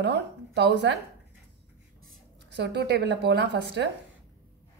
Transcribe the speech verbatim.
one thousand. So two table la polam first.